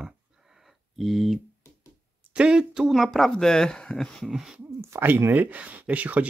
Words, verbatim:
I tytuł naprawdę fajny, jeśli chodzi